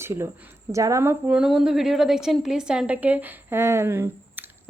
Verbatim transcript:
ছিল। যারা আমার পুরনো বন্ধু ভিডিওটা দেখছেন প্লিজ চ্যানেলটাকে